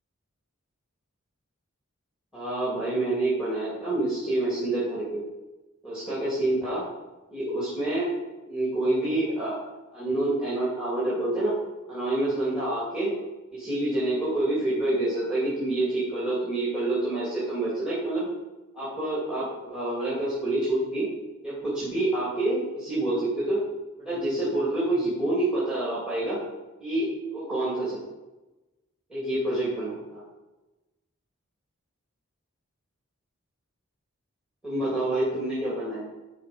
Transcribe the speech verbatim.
आ, भाई मैंने एक बनाया था मिस्ट्री मैसेंजर करके। तो उसका क्या सीन था कि उसमें न, कोई भी अननोन मतलब बोलते हैं ना, अनोनिमस बंदा आके किसी भी जने को कोई भी फीडबैक दे सकता है कि तुम ये ठीक कर लो, तुम ये कर लो, तुम ऐसे तुम वैसे, लाइक मतलब आप आप लाइक बस खुली छूट थी कि आप कुछ भी आके किसी बोल सकते हो। तो बेटा जिसे बोल रहे हो वो वो नहीं पता लगा पाएगा कि वो कौन था जना। एक ये प्रोजेक्ट बनाया था। तुम बताओ भाई, तुमने क्या बनाया?